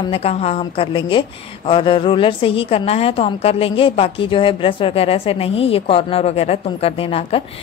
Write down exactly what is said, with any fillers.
हमने कहा हाँ हम कर लेंगे, और रोलर से ही करना है तो हम कर लेंगे, बाकी जो है ब्रश वगैरह से नहीं, ये कॉर्नर वगैरह तुम कर देना आकर।